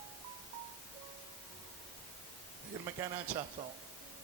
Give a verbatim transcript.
लेकिन मैं कहना चाहता हूं